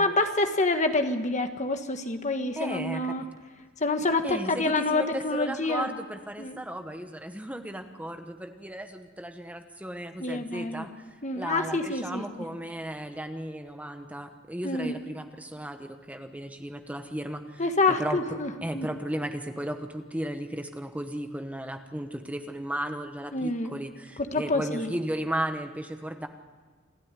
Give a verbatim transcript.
Ma basta essere reperibili, ecco, questo sì. Poi se Eh, non, capito. se non sono Eh, se attaccati alla tutti si nuova mettessero tecnologia, d'accordo per fare sta sì. roba, io sarei sicuro che d'accordo, per dire adesso tutta la generazione, Sì, è cos'è, vero. Z, Mm, ah, la, la sì, sì, sì, cresciamo sì. come gli anni novanta. Io sarei la Mm, prima persona a dire ok, va bene, ci metto la firma. E però, esatto. il pro- eh, però il problema è che se poi dopo tutti li crescono così, con eh, appunto il telefono in mano già da piccoli, Mm, e purtroppo poi mio sì. figlio rimane il pesce fuor d'acqua.